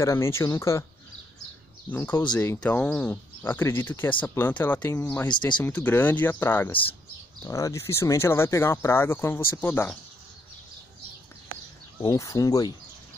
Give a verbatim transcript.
sinceramente eu nunca, nunca usei. Então acredito que essa planta ela tem uma resistência muito grande a pragas. Então ela, dificilmente ela vai pegar uma praga quando você podar. Ou um fungo aí.